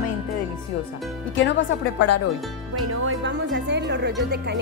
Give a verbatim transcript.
deliciosa. ¿Y qué nos vas a preparar hoy? Bueno, hoy vamos a hacer los rollos de canela.